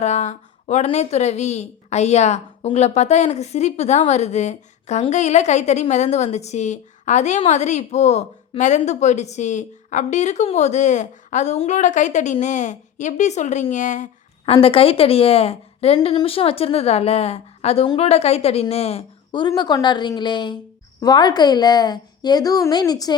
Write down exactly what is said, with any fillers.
உடனே துறவி, ஐயா உங்களை பார்த்தா எனக்கு சிரிப்பு தான் வருது. கங்கையில் கைத்தடி மிதந்து வந்துச்சு, அதே மாதிரி இப்போது மிதந்து போயிடுச்சு. அப்படி இருக்கும்போது அது உங்களோட கைத்தடின்னு எப்படி சொல்கிறீங்க? அந்த கைத்தடியை ரெண்டு நிமிஷம் வச்சுருந்ததால அது உங்களோட கைத்தடின்னு உரிமை கொண்டாடுறீங்களே. வாழ்க்கையில் எதுவுமே நிச்சயம்